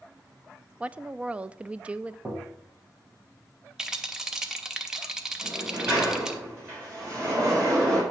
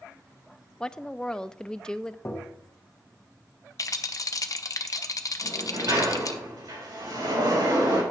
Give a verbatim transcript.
What in the world could we do with...